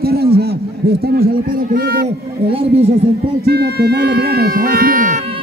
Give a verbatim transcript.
Carranza. Estamos a la para que luego el árbitro central chino con Mauro Miramos. Ahora sí viene.